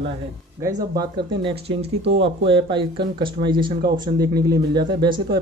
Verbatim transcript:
है। गाइस अब बात करते हैं नेक्स्ट चेंज की, तो आपको ऐप आइकन कस्टमाइजेशन का ऑप्शन देखने के लिए मिल जाता है। वैसे तो